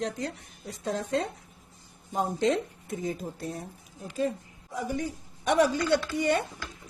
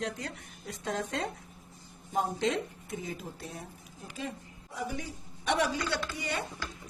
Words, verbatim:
जाती है। इस तरह से माउंटेन क्रिएट होते हैं। ओके, अगली अब अगली व्यक्ति है